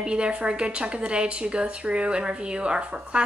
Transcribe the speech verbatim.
be there for a good chunk of the day to go through and review our four classes.